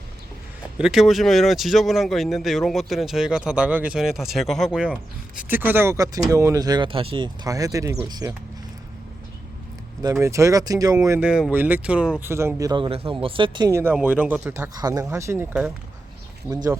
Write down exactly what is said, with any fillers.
이렇게 보시면 이런 지저분한 거 있는데 이런 것들은 저희가 다 나가기 전에 다 제거하고요. 스티커 작업 같은 경우는 저희가 다시 다 해드리고 있어요. 그 다음에 저희 같은 경우에는 뭐 일렉트로룩스 장비라 그래서 뭐 세팅이나 뭐 이런 것들 다 가능하시니까요. 문제 없이